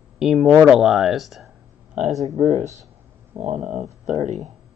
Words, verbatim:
immortalized. Isaac Bruce, one of thirty.